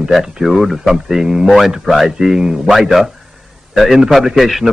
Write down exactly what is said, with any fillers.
attitude of something more enterprising, wider, uh, in the publication of